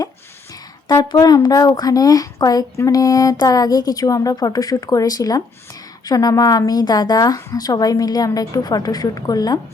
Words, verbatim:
তারপর আমরা ওখানে কয়েক মানে তার আগে কিছু আমরা ফটোশ্যুট করেছিলাম, সোনামা, আমি, দাদা সবাই মিলে আমরা একটু ফটোশ্যুট করলাম।